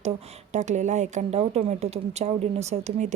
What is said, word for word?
तो टाकलेला आहे. कांदा व टोमॅटो तुमच्या आवडीनुसार तुम्ही